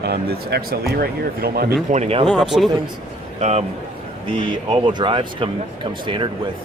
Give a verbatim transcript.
Um, this X L E right here, if you don't mind mm-hmm. me pointing out no, a couple absolutely. of things. Um, the all-wheel drives come come standard with